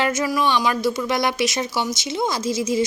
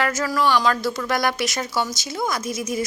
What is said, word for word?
তার জন্য আমার দুপুরবেলা প্রেশার কম ছিল, ধীরে ধীরে